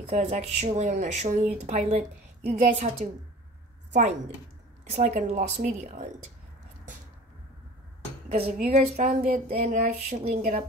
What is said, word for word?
because actually I'm not showing you the pilot. You guys have to find it. It's like a lost media hunt. Because if you guys found it, then actually get up